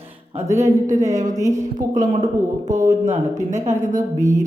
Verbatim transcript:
അത് കഴിഞ്ഞിട്ട് രേവതി പൂക്കളം കൊണ്ട് പോ പോയിരുന്നതാണ്. പിന്നെ കാണിക്കുന്നത് ബീര